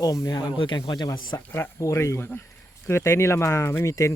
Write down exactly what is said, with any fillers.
อมเนี่ยอำเภอแก่งคอยจังหวัดสระบุรีคือเต็นท์นี้เรามาไม่มีเต็นท์